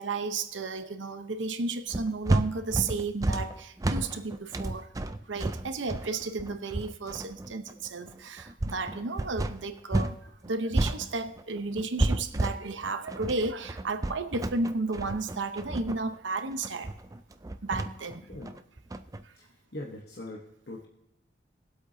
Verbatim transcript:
realized uh, you know relationships are no longer the same that used to be before, right? As you addressed it in the very first instance itself, that you know uh, like uh, the relations that relationships that we have today are quite different from the ones that you know even our parents had back then. Yeah, that's a tot